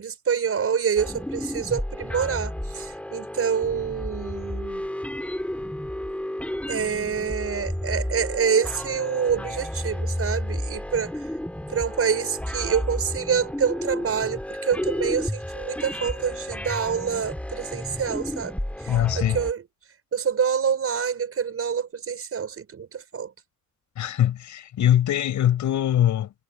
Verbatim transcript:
de espanhol, e aí eu só preciso aprimorar. Então, é, é, é esse o objetivo, sabe? Ir para um país que eu consiga ter um trabalho, porque eu também eu sinto muita falta de dar aula presencial, sabe? Ah, Aqui sim. eu, eu só dou aula online, eu quero dar aula presencial, sinto muita falta. Eu tenho, eu tô